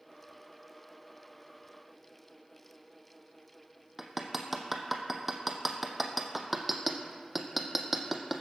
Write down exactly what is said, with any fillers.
(no speech)